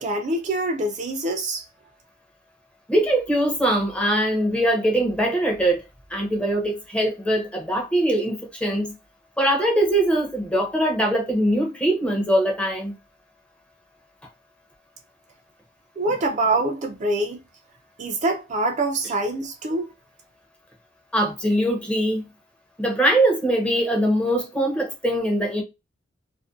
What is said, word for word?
Can we cure diseases? We can cure some, and we are getting better at it. Antibiotics help with uh, bacterial infections. For other diseases, doctors are developing new treatments all the time. What about the brain? Is that part of science too? Absolutely. The brain is maybe uh, the most complex thing in the